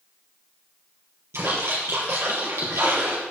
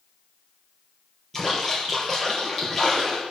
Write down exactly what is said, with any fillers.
(no speech)